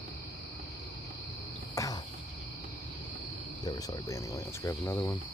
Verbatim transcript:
They were sorry, but anyway, let's grab another one.